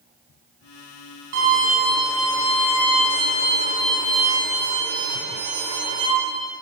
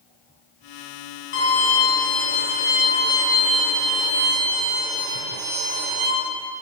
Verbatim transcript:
(no speech)